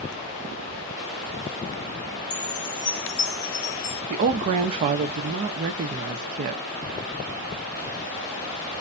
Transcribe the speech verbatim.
The old grandfather did not recognize Pip.